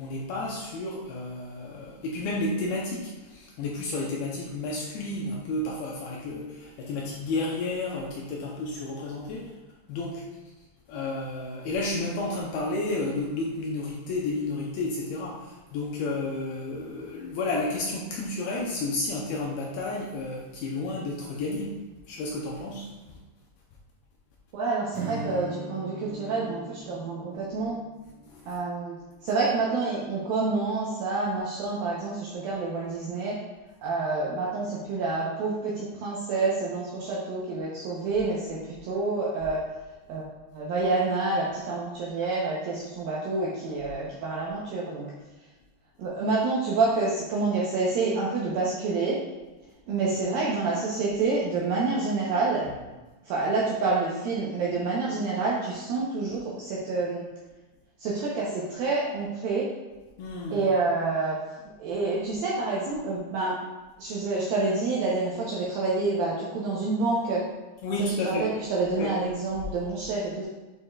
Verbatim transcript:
On n'est pas sur... Euh, et puis même les thématiques. On est plus sur les thématiques masculines, un peu parfois enfin, avec le, la thématique guerrière, qui est peut-être un peu surreprésentée. Donc, euh, et là je ne suis même pas en train de parler d'autres minorités, des minorités, et cetera. Donc euh, voilà, la question culturelle, c'est aussi un terrain de bataille euh, qui est loin d'être gagné. Je sais pas ce que tu en penses. Ouais, alors c'est vrai que du point de vue culturel, en fait, je te rejoins complètement. Euh, c'est vrai que maintenant, on commence à machin, par exemple, si je regarde les Walt Disney, euh, maintenant c'est plus la pauvre petite princesse dans son château qui doit être sauvée, mais c'est plutôt euh, euh, Vaiana, la petite aventurière qui est sur son bateau et qui, euh, qui part à l'aventure. Donc euh, maintenant, tu vois que, comment dire, ça essaie un peu de basculer, mais c'est vrai que dans la société, de manière générale, enfin là tu parles de film, mais de manière générale, tu sens toujours cette... Euh, ce truc assez très ancré. Mmh. Et, euh, et tu sais, par exemple, ben, je, je t'avais dit la dernière fois que j'avais travaillé ben, du coup, dans une banque. Oui, je te rappelle que je t'avais donné un exemple de mon chef. Et tout.